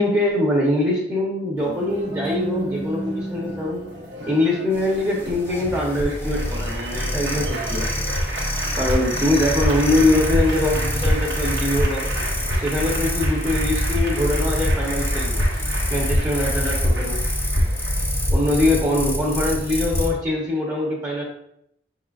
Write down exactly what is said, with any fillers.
টিমকে মানে English team যখনই যাই হোক যে কোনো পজিশনে খেলা ইংলিশ প্রিমিয়ার লিগের টিমকে কিন্তু আন্ডার এস্টিমেট করা যায় না, এটা একদম সত্যি। কারণ তুমি দেখো অন্য ইউরোপিয়ান যে কম্পিটিশনটা চলছে ইউরোপ, সেখানে কিন্তু দুটো ইংলিশ টিমই ধরে নেওয়া যায় ফাইনাল খেলবে, ম্যানচেস্টার ইউনাইটেড আর টটেনহাম। অন্যদিকে কনফারেন্স লিগেও তোমার চেলসি মোটামুটি ফাইনাল